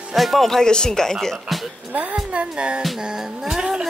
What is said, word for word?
来帮我拍一个性感一点。啦啦啦啦啦啦。